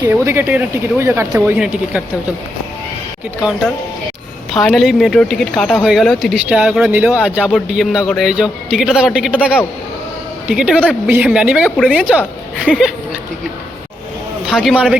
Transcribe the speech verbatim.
ওদিকে ট্রেনের টিকিট ওই যে কাটতে হবে, ওইখানে টিকিট কাটতে হবে। চল টিকিট কাউন্টার। ফাইনালি মেট্রোর টিকিট কাটা হয়ে গেল, তিরিশ টাকা করে নিল। আর যাবো ডিএম নগর। এই যে টিকিটটা দেখাও, টিকিটটা দেখাও। টিকিটটা কোথায় ম্যানি ব্যাগে পুড়ে দিয়েছ? ফাঁকি মারবে